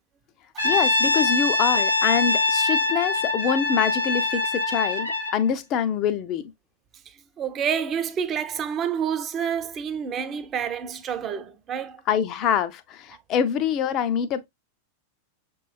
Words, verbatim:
Yes, because you are, and strictness won't magically fix a child, understand will we. Okay, you speak like someone who's uh, seen many parents struggle, right? I have. Every year I meet a